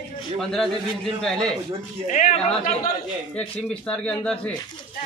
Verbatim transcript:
पंद्रह से बीस दिन पहले यहाँ से एक सिम विस्तार के अंदर से